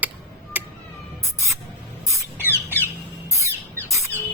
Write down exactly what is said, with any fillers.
(no speech)